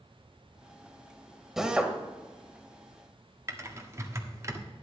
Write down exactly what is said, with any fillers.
(no speech)